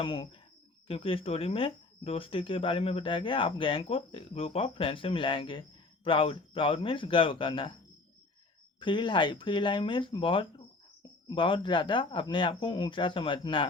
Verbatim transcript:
समूह, क्योंकि स्टोरी में दोस्ती के बारे में बताया गया। आप गैंग को ग्रुप ऑफ फ्रेंड्स से मिलाएंगे। प्राउड, प्राउड मीन्स गर्व करना। Feel high, feel high means बहुत बहुत ज़्यादा अपने आप को ऊंचा समझना।